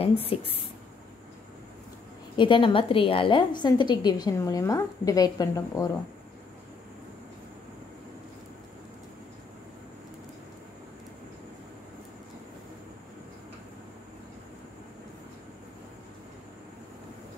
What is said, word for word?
and six. இதை நம்ம three ஆல synthetic division மூலமா divide பண்றோம் வரும்.